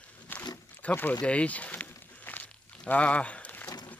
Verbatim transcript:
couple of days. Uh,